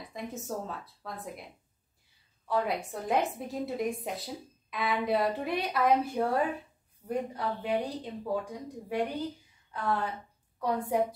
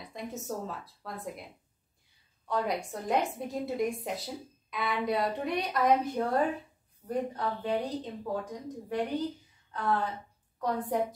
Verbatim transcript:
Thank you so much once again. Alright, so let's begin today's session. And uh, today I am here with a very important, very uh, conceptual